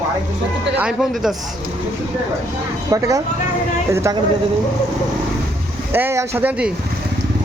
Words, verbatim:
IPhone দিতেছি কয় টাকা? এই যে টাকা দিয়ে দিন। এই আর সাথে আন্টি